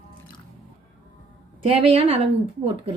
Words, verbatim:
தேவையான அளவு உப்பு போட்டுக்கலாம்.